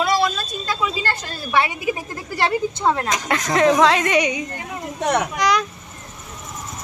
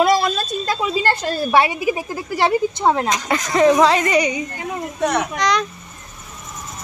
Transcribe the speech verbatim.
কোনো অন্য চিন্তা করবি না, বাইরের দিকে দেখতে দেখতে যাবি, কিচ্ছু হবে না। ভয় নেই।